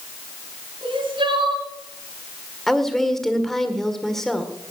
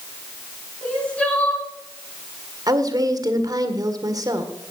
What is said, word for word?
Please don't. I was raised in the Pine Hills myself.